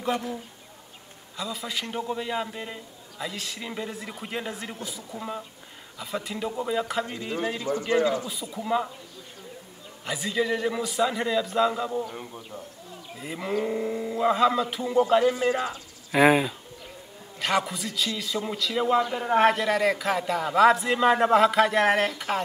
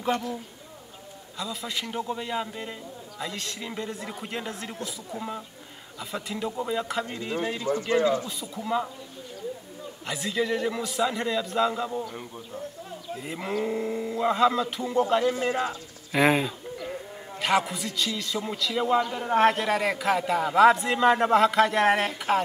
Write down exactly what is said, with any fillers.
Gabo abafashe indogobe ya mbere ayishira imbere ziri kugenda ziri gusukuma afata indogobe ya kabiri nayo iri kugenda iri gusukuma azigejeje mu santere ya Byangabo mu ahamatungo garemera eh nta kuzicisha mu kire wa mbere arahagera reka da bavyimana bahakagera reka